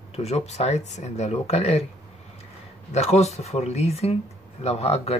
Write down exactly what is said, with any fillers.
to job sites in the local area. The cost for leasing لو هأجر